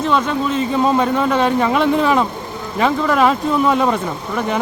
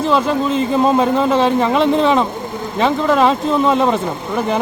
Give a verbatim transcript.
അഞ്ച് വർഷം കൂടി ഇരിക്കുമ്പോൾ വരുന്നവൻ്റെ കാര്യം ഞങ്ങളെന്തിനു വേണം? ഞങ്ങൾക്ക് ഇവിടെ രാഷ്ട്രീയമൊന്നുമല്ല പ്രശ്നം. ഇവിടെ